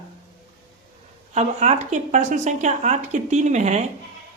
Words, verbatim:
अब आठ के प्रश्न संख्या आठ के तीन में है